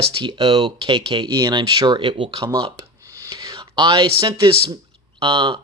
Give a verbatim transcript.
S T O K K E, and I'm sure it will come up. I sent this uh,